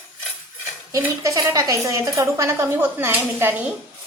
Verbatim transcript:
हे मीठ कशाला टाकायचं, याचं कडूपणा कमी होत नाही मिठाने.